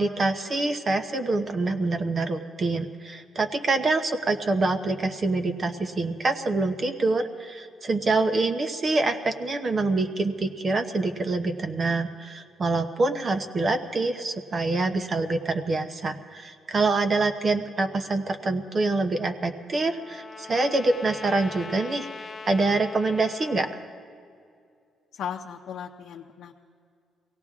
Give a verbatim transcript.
Meditasi, saya sih belum pernah benar-benar rutin, tapi kadang suka coba aplikasi meditasi singkat sebelum tidur. Sejauh ini sih efeknya memang bikin pikiran sedikit lebih tenang, walaupun harus dilatih supaya bisa lebih terbiasa. Kalau ada latihan pernapasan tertentu yang lebih efektif, saya jadi penasaran juga nih, ada rekomendasi nggak? Salah satu latihan pernafasan